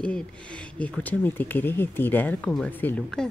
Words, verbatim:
Y escúchame, ¿te querés estirar como hace Lucas?